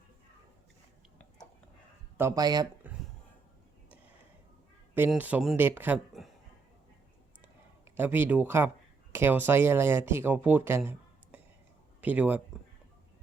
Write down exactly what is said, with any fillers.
ต่อไปครับเป็นสมเด็จครับแล้วพี่ดูครับแคลไซต์อะไรที่เขาพูดกันพี่ดูครับ